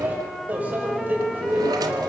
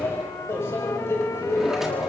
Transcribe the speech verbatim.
(no speech)